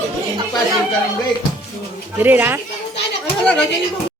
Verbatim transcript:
Diri na?